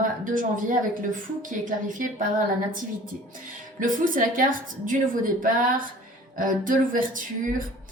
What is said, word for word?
de janvier avec le fou qui est clarifié par la nativité. Le fou, c'est la carte du nouveau départ, euh, de l'ouverture,